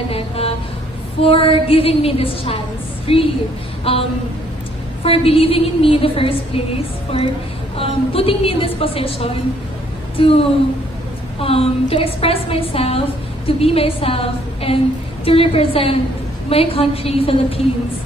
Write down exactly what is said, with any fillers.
uh, for giving me this chance, really. Um, for believing in me in the first place, for um, putting me in this position to, um, to express myself, to be myself, and to represent my country, Philippines.